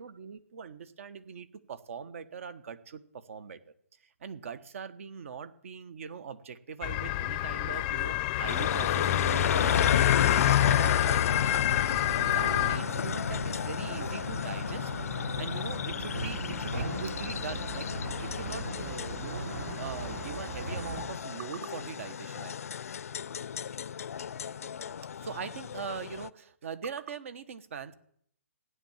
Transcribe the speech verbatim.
know, we need to understand if we need to perform better, our gut should perform better. And guts are being not being, you know, objectified with any kind of, you know, highly processed gut meat should not that is very easy to digest, and you know, it should be it should be quickly done. Like it should not, uh, you know, uh, give a heavy amount of load for the digestion, I think. So I think, uh, you know, uh, there are there are many things, man.